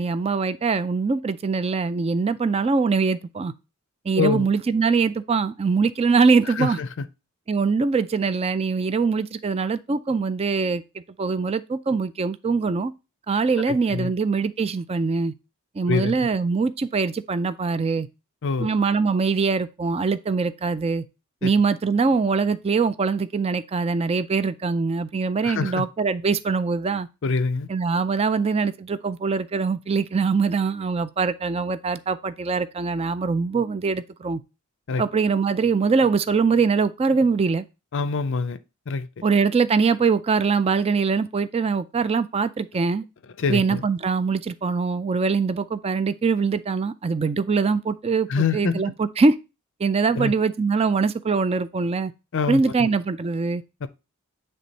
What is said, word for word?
என் அம்மாவாயிட்டா, "ஒண்ணும் பிரச்சனை இல்ல. நீ என்ன பண்ணாலும் உன்ன ஏத்துப்பான். நீ இரவு ஓ! முழிச்சிருந்தாலும் ஏத்துப்பான், முழிக்கலனாலும் ஏத்துப்பான். நீ ஒண்ணும் பிரச்சனை இல்ல. நீ இரவு முழிச்சிருக்கிறதுனால தூக்கம் வந்து கெட்டு போகுது. முதல்ல தூக்கம் முக்கியம். தூங்கணும். காலையில நீ அத சரிங்க. வந்து மெடிடேஷன் பண்ணு. நீ முதல்ல புரியுதுங்க. மூச்சு பயிற்சி பண்ண பாரு. ஓ! மனம் அமைதியா இருக்கும். அழுத்தம் இருக்காது. நீ சரி. மாத்திரம் தான் உன் உலகத்திலேயே உன் குழந்தைக்குன்னு நெனைக்காத. நெறைய பேர் இருக்காங்க." அப்படிங்கிற மாரி எனக்கு டாக்டர் அட்வைஸ் பண்ணும்போது தான், புரியுதுங்க. நாம தான் வந்து நெனச்சுட்டு இருக்கோம் போல இருக்கு. நம்ம பிள்ளைக்கு நாம தான் அவங்க அப்பா இருக்காங்க, அவங்க தாத்தா, பாட்டிலாம் இருக்காங்க. நாம ரொம்ப வந்து எடுத்துக்கிறோம். கரெக்ட். அப்படிங்கிற மாதிரி முதல்ல அவங்க சொல்லும்போது என்னால உட்காரவே முடியல. ஆமாமாங்க. கரெக்ட்டு. ஒரு இடத்துல தனியா போய் உட்காரலாம். பால்கனிலன்னு போயிட்டு நான் உட்காரலாம் பார்த்துருக்கேன். இவன் என்ன சரிங்க. பண்றான்? முழிச்சிருப்பானோ? ஒரு வேளை இந்த பக்கம் பெரண்டு கீழ விழுந்துட்டான்னா, அது பெட்டுக்குள்ள தான் போட்டு, போட்டு இதெல்லாம் போட்டு என்னதான் பண்ணி கரெக்ட். வச்சிருந்தாலும் அவன் மனசுக்குள்ள ஒண்ணு இருக்கும்ல. விழுந்துட்டா ஆமாங்க. என்ன பண்றது? அப்